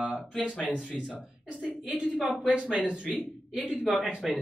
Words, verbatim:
To x minus three छ। यस्तै a to the power four x minus three, a to the power x minus